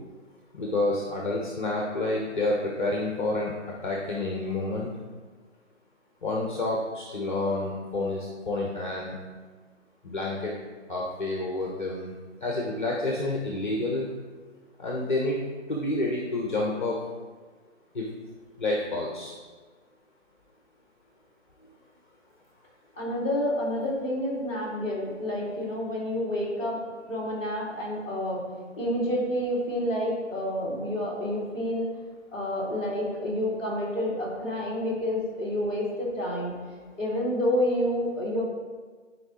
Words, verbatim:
because adults snap like they are preparing for an attack in any moment. One sock still on, phone is phone in hand, blanket halfway over them. As if relaxation is illegal and they need to be ready to jump up if life calls. another another thing is nap guilt, like you know when you wake up from a nap and uh, immediately you feel like uh, you are- you feel uh, like you committed a crime because you wasted time, even though you your